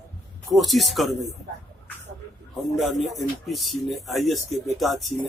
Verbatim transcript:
कोशिश करबे हमरा में एमपी छी ने आईएएस के बेटा छी ने